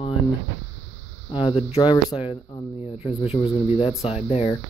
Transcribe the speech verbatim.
on uh, the driver's side on the uh, transmission was going to be that side there.